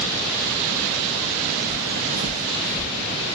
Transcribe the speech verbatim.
(no speech)